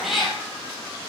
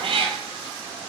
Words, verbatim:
(no speech)